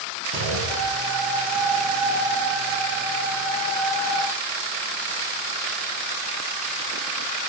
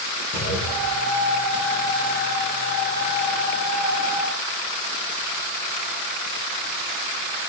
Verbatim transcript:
(no speech)